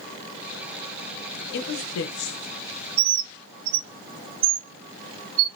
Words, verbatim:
It was this.